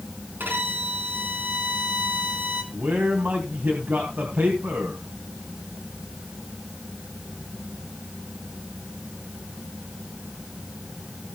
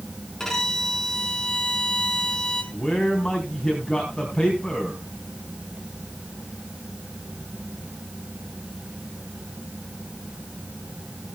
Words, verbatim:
Where might he have got the paper?